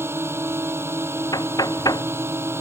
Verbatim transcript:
(no speech)